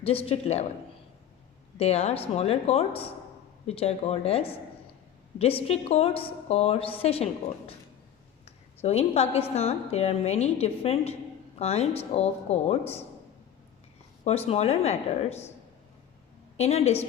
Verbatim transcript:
district level. There are smaller courts which are called as district courts or session court. So in Pakistan there are many different kinds of courts. For smaller matters, in a district